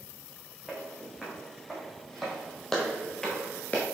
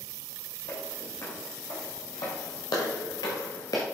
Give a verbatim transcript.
(no speech)